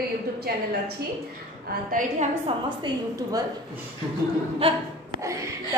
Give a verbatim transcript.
YouTube channel अच्छी तो ये आम समस्ते यूट्यूबर